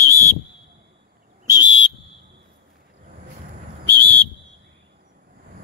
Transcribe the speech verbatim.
(no speech)